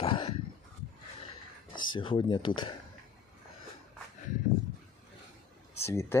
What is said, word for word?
красота. Сьогодні тут цвіте.